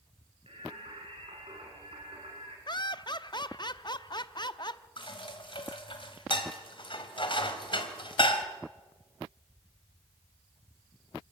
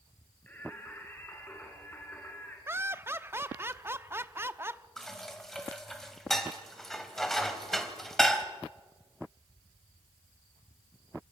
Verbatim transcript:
(no speech)